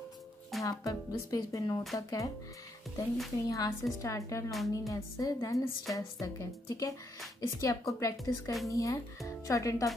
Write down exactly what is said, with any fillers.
यहाँ पर इस पेज पे नो तक है, देन फिर यहाँ से स्टार्ट है लोनलीनेस से देन स्ट्रेस तक है, ठीक है। इसकी आपको प्रैक्टिस करनी है। Short and top